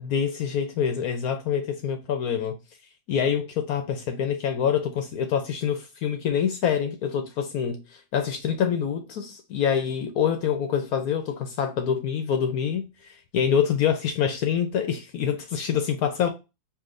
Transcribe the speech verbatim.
Desse jeito mesmo, é exatamente esse meu problema. E aí o que eu estava percebendo é que agora eu tô consi eu tô assistindo filme que nem série, eu tô tipo assim, eu assisto trinta minutos, e aí ou eu tenho alguma coisa pra fazer, ou eu tô cansado pra dormir, vou dormir, e aí no outro dia eu assisto mais trinta e e eu tô assistindo assim parcela